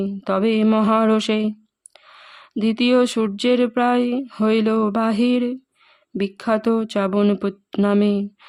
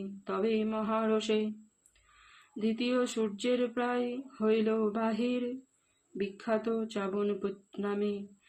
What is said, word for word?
তবে মহারসে। দ্বিতীয় সূর্যের প্রায় হইল বাহির, বিখ্যাত চাবনপুত নামে